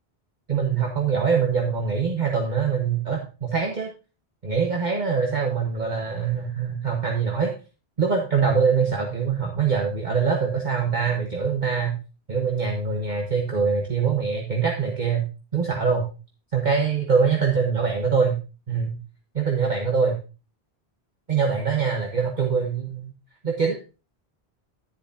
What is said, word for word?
Thì mình học không giỏi rồi mình giờ mình còn nghỉ hai tuần nữa, mình ủa, một tháng chứ, mình nghỉ cả tháng đó rồi sao mà mình, gọi là, học hành gì nổi. Lúc đó trong đầu tôi đang sợ, kiểu, học mấy giờ bị ở lên lớp rồi có sao hông ta, bị chửi hông ta, kiểu, ở nhà người nhà chê cười này kia, bố mẹ khiển trách này kia, đúng sợ luôn. Xong cái tôi mới nhắn tin cho nhỏ bạn của tôi, ừm, nhắn tin nhỏ bạn của tôi, cái nhỏ bạn đó nha là, kiểu, học chung tôi lớp chín.